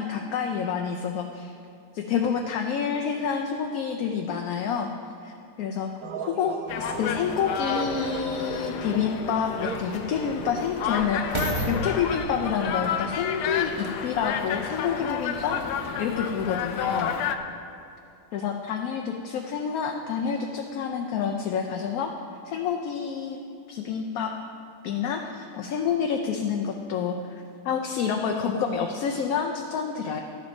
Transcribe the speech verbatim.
가까이에 많이 있어서 이제 대부분 단일 생산 소고기들이 많아요. 그래서 소고 그 생고기 비빔밥, 이렇게 육회 비빔밥, 생 저는 육회 비빔밥이라는 거보다 생기 잎이라고 생고기 비빔밥 이렇게 부르거든요. 그래서 당일 도축 생산, 당일 도축하는 그런 집에 가셔서 생고기 비빔밥이나 뭐 생고기를 드시는 것도, 아, 혹시 이런 거에 거부감이 없으시면 추천드려요.